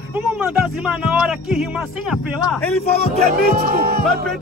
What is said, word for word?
Vamos mandar as irmãs na hora aqui rimar sem apelar? Ele falou que é mítico, vai perder.